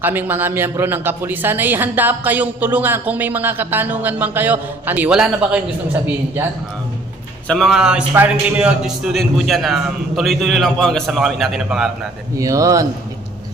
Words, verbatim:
kaming mga miyembro ng kapulisan ay handa kayong tulungan kung may mga katanungan man kayo. Handi, wala na ba kayong gustong sabihin dyan? Um, sa mga aspiring criminology student po dyan, um, tuloy-tuloy lang po hanggang sa makamit natin ang pangarap natin. Yun.